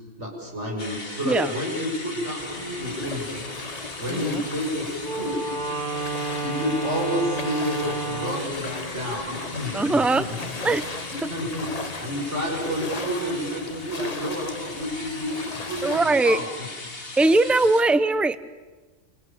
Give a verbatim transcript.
That slimy. So like Yeah. when you put that food in, when you Mhm. when you you almost see it going back down. Uh-huh. You try to put it through, you you let go of it, you you you let it Right. go. And you know what, Henry?